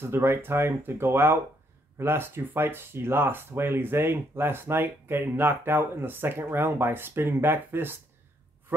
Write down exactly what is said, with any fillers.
This is the right time to go out. Her last two fights, she lost. Weili Zhang last night, getting knocked out in the second round by a spinning back fist